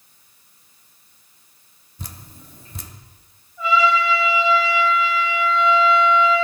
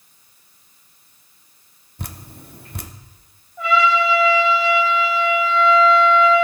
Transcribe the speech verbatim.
(no speech)